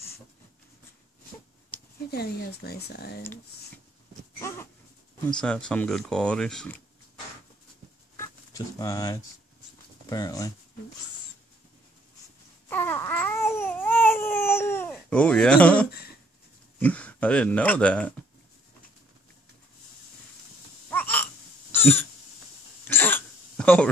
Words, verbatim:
Your daddy has nice eyes. Must have some good qualities. Just my eyes, apparently. Oops. Oh, yeah? I didn't know that. Oh,